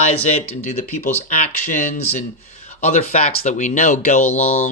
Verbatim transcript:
it, and do the people's actions and other facts that we know go along